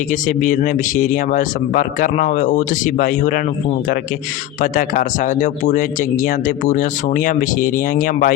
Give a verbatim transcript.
ਕਿਸੇ ਵੀਰ ਨੇ ਵਿਸ਼ੇਰੀਆਂ ਬਾਰੇ ਸੰਪਰਕ ਕਰਨਾ ਹੋਵੇ ਉਹ ਤੁਸੀਂ ਬਾਈ ਹੋਰਾਂ ਨੂੰ ਫੋਨ करके पता कर सकते हो। पूरे चंगियां ते पूरियां सोहणियां विशेरियां गीਆਂ।